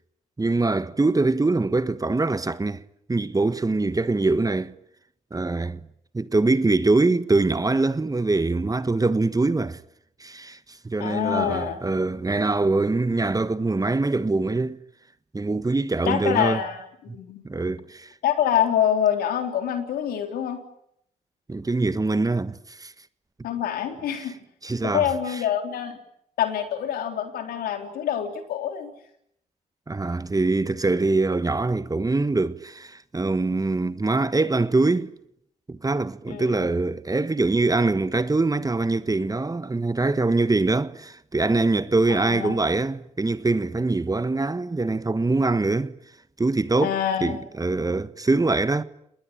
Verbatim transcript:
Nhưng mà chuối tôi thấy chuối là một cái thực phẩm rất là sạch nha, nhiệt bổ sung nhiều chất dinh dưỡng này. à, thì tôi biết về chuối từ nhỏ đến lớn bởi vì má tôi là buôn chuối mà, cho nên là À, ờ, ngày nào ở nhà tôi cũng mười mấy mấy chục buồng ấy chứ, nhưng buôn chuối dưới chợ bình chắc thường thôi. là Ừ. chắc là hồi hồi nhỏ ông cũng ăn chuối nhiều đúng không? Nhưng chứ nhiều thông minh đó. Không phải. Chứ Tôi thấy sao? ông giờ ông đang tầm này tuổi rồi ông vẫn còn đang làm chuối đầu chuối cổ. À, thì thực sự thì hồi nhỏ thì cũng được ừm, má ép ăn chuối cũng khá là, tức Ừ. là ép, ví dụ như ăn được một trái chuối má cho bao nhiêu tiền đó, ăn hai trái cho bao nhiêu tiền đó. Thì anh em nhà tôi ai cũng À, vậy á, kiểu như khi mình thấy nhiều quá nó ngán cho nên không muốn ăn nữa. Chuối thì tốt thì à, ờ, ờ, sướng vậy đó.